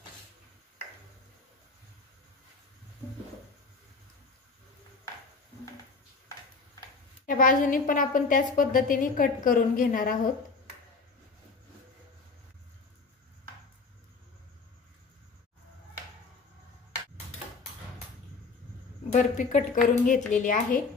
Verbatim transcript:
या बाजूनी पण आपण त्याच पद्धतीने कट करून घेणार आहोत। बर्फी कट करून घेतलेली आहे।